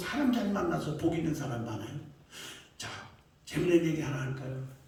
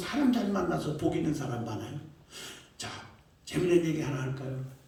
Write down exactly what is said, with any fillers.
사람 잘 만나서 복 있는 사람 많아요. 자, 재밌는 얘기 하나 할까요?